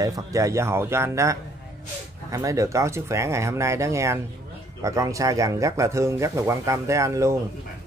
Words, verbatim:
Để Phật trời gia hộ cho anh đó, anh mới được có sức khỏe ngày hôm nay đó nghe anh. Bà con xa gần rất là thương, rất là quan tâm tới anh luôn.